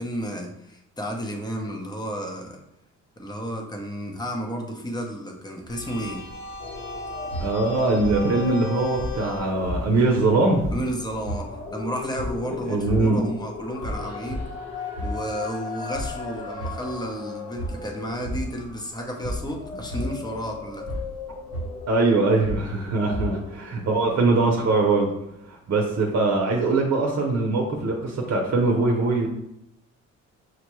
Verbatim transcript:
فيلم بتاع عادل امام اللي هو اللي هو كان اعمى برضه فيه ده، اللي كان كان اسمه ايه؟ اه الفيلم اللي هو بتاع امير الظلام. امير الظلام لما راح لعب برضه مدفونين هم كلهم كانوا اعميين وغشوا لما خلى البنت اللي كانت معاه دي تلبس حاجه فيها صوت عشان يمشوا وراها كلها. ايوه ايوه هو الفيلم ده مسخره برضه. بس فعايز اقول لك بقى اصلا الموقف اللي القصه بتاعت فيلم فوي فوي